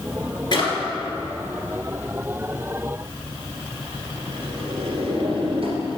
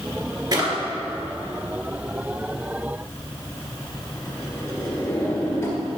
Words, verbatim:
(no speech)